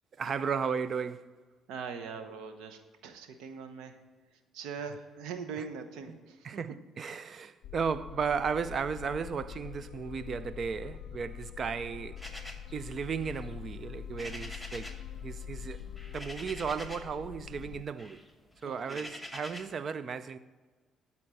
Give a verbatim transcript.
Hi, bro. How are you doing? Ah, yeah, bro, just sitting on my chair and doing nothing. No, but I was I was I was watching this movie the other day where this guy is living in a movie, like where he's like he's he's the movie is all about how he's living in the movie. So I was I was just ever imagining